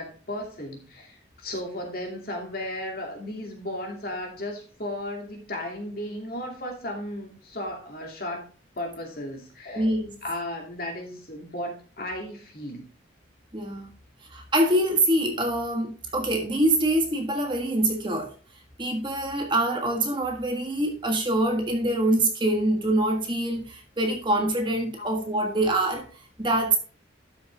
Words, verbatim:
that person. So for them, somewhere uh, these bonds are just for the time being or for some sort uh, short purposes. Yes. Uh, that is what I feel. Yeah. I feel, see, um, okay, these days people are very insecure. People are also not very assured in their own skin, do not feel very confident of what they are. That's